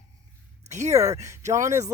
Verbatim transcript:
Here, John is